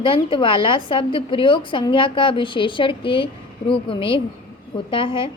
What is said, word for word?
दंत वाला शब्द प्रयोग संज्ञा का विशेषण के रूप में होता है।